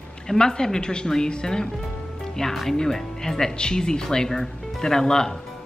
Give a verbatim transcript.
It must have nutritional yeast in it. Yeah, I knew it. It has that cheesy flavor that I love.